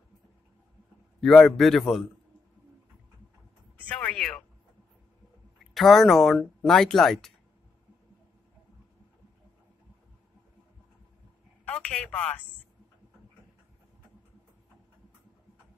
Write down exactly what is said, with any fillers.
You are beautiful. So are you. Turn on night light. Okay, boss.